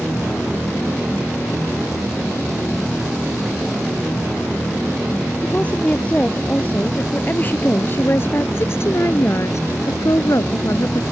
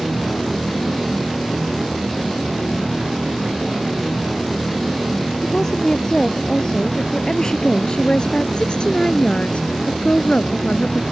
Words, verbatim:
She possibly observed also that wherever she goes she wears about six to nine yards of gold rope upon her person.